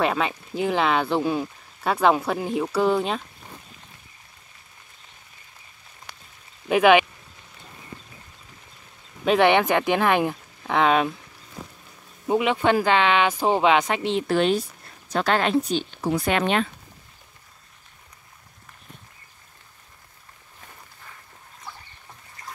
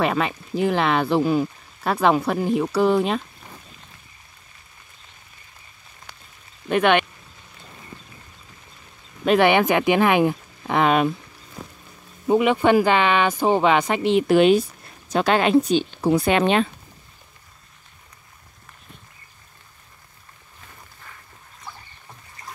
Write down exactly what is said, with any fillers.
khỏe mạnh như là dùng các dòng phân hữu cơ nhé. Bây giờ Bây giờ em sẽ tiến hành à, múc nước phân ra xô và xách đi tưới cho các anh chị cùng xem nhé.